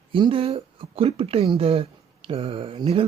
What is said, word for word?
இந்த குறிப்பிட்ட இந்த நிகழ்வு